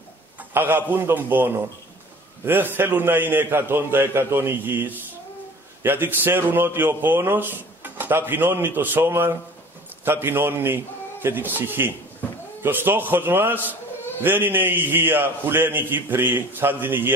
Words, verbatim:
αγαπούν τον πόνο. Δεν θέλουν να είναι εκατό τοις εκατό υγιείς, γιατί ξέρουν ότι ο πόνος ταπεινώνει το σώμα, ταπεινώνει και την ψυχή. Και ο στόχος μας δεν είναι η υγεία που λένε οι Κύπροι, σαν την υγεία